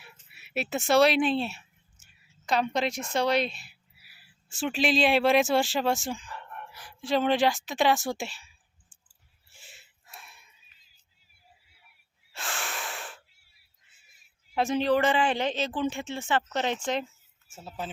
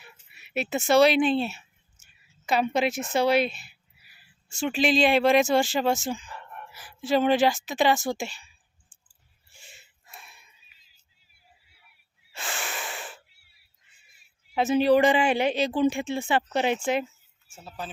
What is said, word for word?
एक तर सवय नाही आहे, काम करायची सवय सुटलेली आहे बऱ्याच वर्षापासून, त्याच्यामुळे जास्त त्रास होते. अजून एवढं राहिलंय, एक गुंठ्यातलं साफ करायचंय.